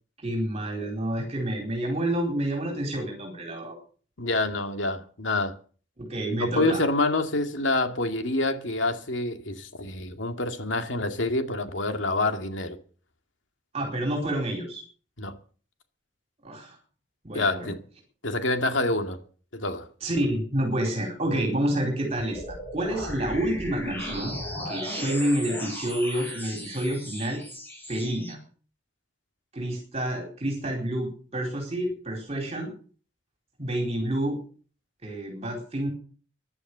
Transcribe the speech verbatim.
Qué malo, no, es que me, me llamó el nom- me llamó la atención el nombre, la verdad. Ya no, ya, nada. Ok, me Los Pollos toca. Hermanos es la pollería que hace este, un personaje en la serie para poder lavar dinero. Ah, pero no fueron ellos. No, Ah, bueno, ya, bueno. te, te saqué ventaja de uno. Te toca. Sí, no puede ser. Ok, vamos a ver qué tal está. ¿Cuál es la última canción que suena en el episodio, en el episodio final, Felina? Crystal, Crystal Blue Persuasive, Persuasion, Baby Blue, eh, Badfinger